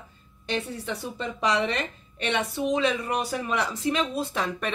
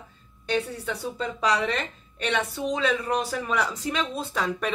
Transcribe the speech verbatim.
Ese sí está súper padre. El azul, el rosa, el morado, sí me gustan, pero